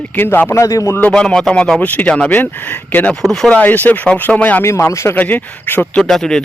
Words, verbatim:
কিন্তু আপনাদের মূল্যবান মতামত অবশ্যই জানাবেন, কেন ফুরফুরা আইএসএফ সবসময় আমি মানুষের কাছে সত্যটা তুলে